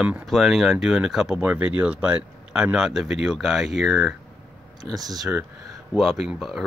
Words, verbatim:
I'm planning on doing a couple more videos, but I'm not the video guy here. This is her whopping her